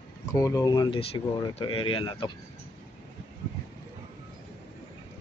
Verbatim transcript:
kulungan din siguro ito area na to.